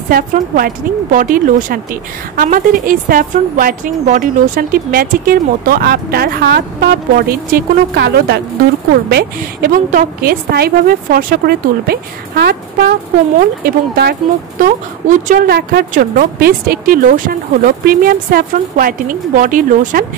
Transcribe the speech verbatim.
Saffron whitening body লোশনটি। আমাদের এই saffron whitening body লোশনটি ম্যাজিকের মতো আপনার হাত বা বডির যে কোনো কালো দাগ দূর করবে এবং ত্বককে স্থায়ীভাবে ফর্সা করে তুলবে। হাত পা কোমল এবং দাগমুক্ত উজ্জ্বল রাখার জন্য বেস্ট একটি লোশন হলো premium saffron whitening body lotion.